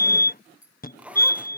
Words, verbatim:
(no speech)